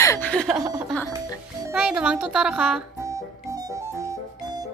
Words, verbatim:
하이도 망토 따라가.